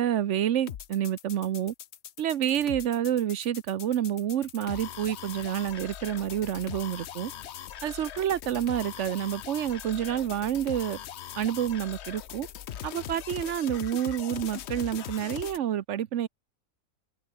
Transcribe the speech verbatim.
வேலை நிமித்தமாவோ, இல்ல வேறு ஏதாவது ஒரு விஷயத்துக்காகவோ நம்ம ஊர் மாறி போய் கொஞ்ச நாள் அங்க இருக்கிற மாரி ஒரு அனுபவம் இருக்கும். அது சுற்றுலா தலமா இருக்காது. நம்ம போய் அங்க கொஞ்ச நாள் வாழ்ந்த அனுபவம் நமக்கு இருக்கும். அப்ப பார்த்தீங்கன்னா, அந்த ஊர், ஊர் மக்கள் நமக்கு நெறைய ஒரு படிப்பினை